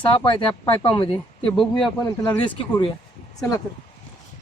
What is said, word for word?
साप आहे त्या पाईपामध्ये ते बघूया आपण आणि त्याला रेस्क्यू करूया. चला तर.